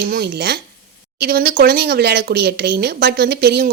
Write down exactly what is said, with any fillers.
இல்லை. இது வந்து குழந்தைங்க விளையாடக்கூடிய ட்ரெயின். பட் வந்து பெரியவங்க